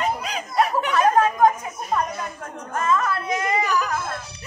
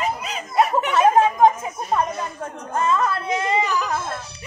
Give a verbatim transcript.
খুব ভালো গান করছে, খুব ভালো গান করছে।